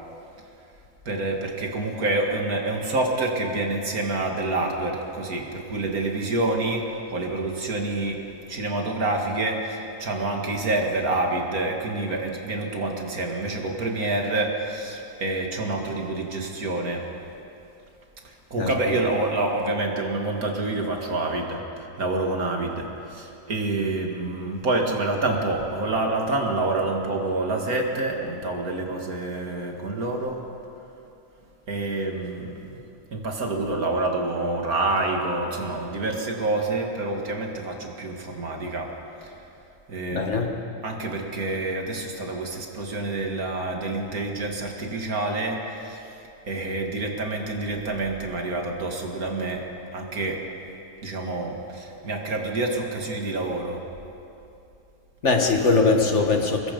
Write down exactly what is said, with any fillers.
per, perché comunque è un, è un software che viene insieme a dell'hardware, così, per cui le televisioni o le produzioni cinematografiche hanno anche i server Avid, e quindi viene tutto quanto insieme. Invece con Premiere eh, c'è un altro tipo di gestione. Comunque vabbè, io lavoro, ovviamente come montaggio video faccio Avid, lavoro con Avid, e poi insomma in realtà un po', l'altro anno ho lavorato un po' con la sette, montavo delle cose con loro, e in passato pure ho lavorato con Rai, con insomma, diverse cose, però ultimamente faccio più informatica, e anche perché adesso è stata questa esplosione dell'intelligenza artificiale e direttamente e indirettamente mi è arrivata addosso pure a me, anche diciamo mi ha creato diverse occasioni di lavoro. Beh sì, quello penso, penso a tutti.